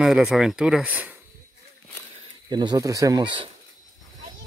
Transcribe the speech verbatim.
Una de las aventuras que nosotros hemos